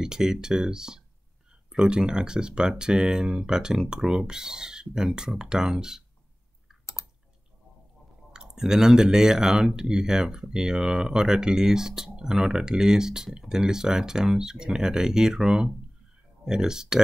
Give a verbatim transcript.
indicators, floating access button, button groups, and drop downs. And then on the layout, you have your ordered list, unordered list, then list items. You can add a hero, add a step.